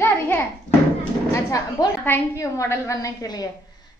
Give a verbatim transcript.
जा रही है। अच्छा बोल थैंक यू मॉडल बनने के लिए।